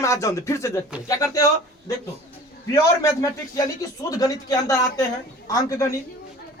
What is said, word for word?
आज जानते फिर से देखते हैं क्या करते हो। देखो प्योर मैथमेटिक्स यानी कि शुद्ध गणित के अंदर आते हैं अंक गणित,